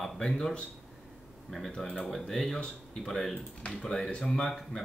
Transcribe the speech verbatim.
App Vendors, me meto en la web de ellos y por, el, y por la dirección M A C me